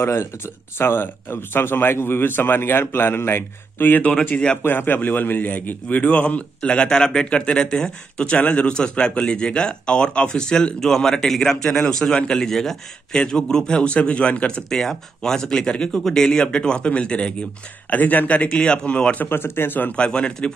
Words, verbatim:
और समसामयिक विविध सामान्य ज्ञान प्लानर नाइन, तो ये दोनों चीजें आपको यहाँ पे अवेलेबल मिल जाएगी। वीडियो हम लगातार अपडेट करते रहते हैं, तो चैनल जरूर सब्सक्राइब कर लीजिएगा और ऑफिशियल जो हमारा टेलीग्राम चैनल है उससे ज्वाइन कर लीजिएगा। फेसबुक ग्रुप है उसे भी ज्वाइन कर सकते हैं आप, वहां से क्लिक करके, क्योंकि डेली अपडेट वहां पे मिलती रहेगी। अधिक जानकारी के लिए आप हमें व्हाट्सएप कर सकते हैं seven five one eight three